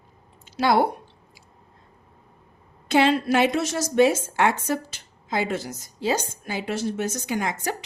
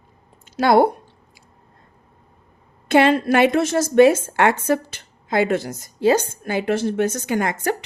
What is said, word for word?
Now, can nitrogenous base accept hydrogens? Yes, nitrogenous bases can accept